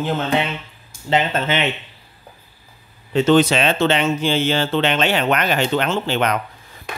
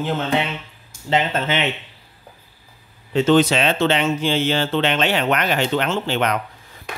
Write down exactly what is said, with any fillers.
nhưng mà đang đang ở tầng hai. Thì tôi sẽ tôi đang tôi đang lấy hàng hóa ra thì tôi ấn nút này vào.